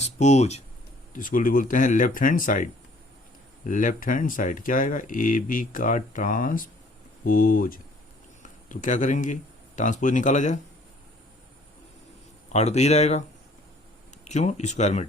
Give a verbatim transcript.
Expose, इसको बोलते हैं left hand side. Left hand side क्या आएगा, ए बी का ट्रांसपोज। तो क्या करेंगे, ट्रांसपोज निकाला जाए, आर तो ही रहेगा, क्यों, स्क्वायर में